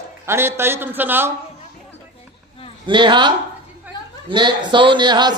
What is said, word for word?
आणि ताई तुमचं नाव? नेहा ने सौ नेहा